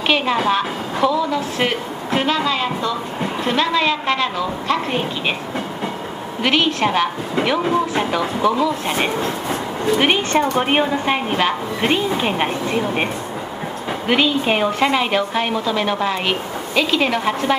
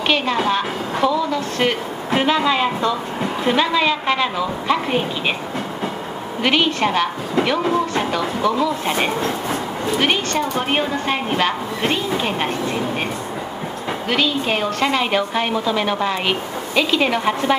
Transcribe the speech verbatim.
桶川、鴻巣、熊谷と熊谷からの各駅です。グリーン車はよん号車とご号車です。グリーン車をご利用の際にはグリーン券が必要です。グリーン券を車内でお買い求めの場合、駅での発売